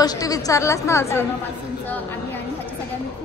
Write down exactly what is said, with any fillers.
गोष्टी विचारलास ना अजून.